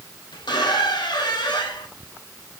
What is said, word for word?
(no speech)